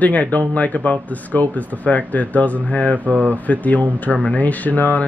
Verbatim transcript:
The thing I don't like about the scope is the fact that it doesn't have a fifty ohm termination on it.